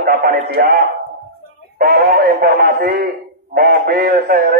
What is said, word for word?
Panitia, tolong informasi mobil seri